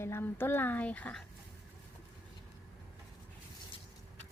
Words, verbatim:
ลำต้นลายค่ะ